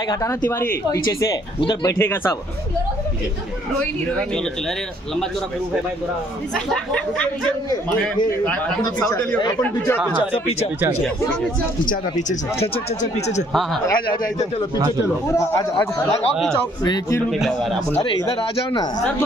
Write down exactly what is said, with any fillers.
हटाना तिवारी पीछे से, उधर बैठेगा सब। लंबा चौड़ा ग्रुप है भाई पूरा। पीछे पीछे चल चल चल पीछे चल। हाँ हाँ आ जा, चलो पीछे चलो, आ जा आ जा, अरे इधर आ जाओ ना।